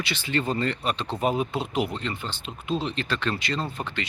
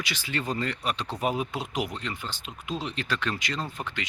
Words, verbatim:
В числі вони атакували портову інфраструктуру і таким чином фактично